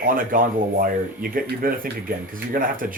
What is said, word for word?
on a gondola wire, you get you better think again, because you're going to have to